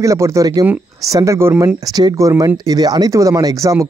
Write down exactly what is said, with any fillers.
பொறுத்த வரைக்கும் central government, state government இது அனைத்து விதமான எக்ஸாமுக்கும்